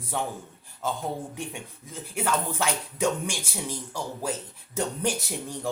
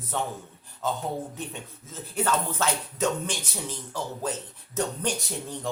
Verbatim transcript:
zone, a whole different, it's almost like dimensioning away, dimensioning away.